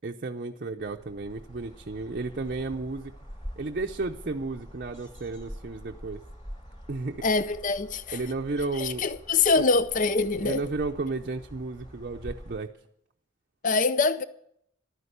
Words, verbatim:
Esse é muito legal também, muito bonitinho. Ele também é músico. Ele deixou de ser músico, né, Adam Sandler, nos filmes depois. É verdade. Ele não virou Acho um, que não funcionou pra ele, ele né? não virou um comediante músico igual o Jack Black. Ainda bem.